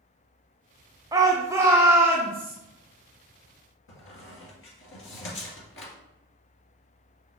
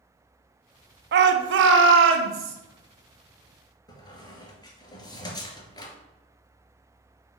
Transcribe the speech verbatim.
Advance!